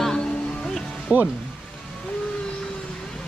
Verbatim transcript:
Pun